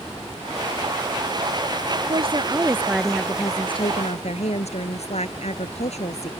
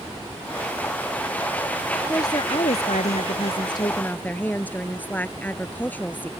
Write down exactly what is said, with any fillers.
Of course, they're always glad to have the peasants taken off their hands during the slack agricultural season.